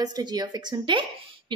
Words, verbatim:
equals to G of X ఉంటే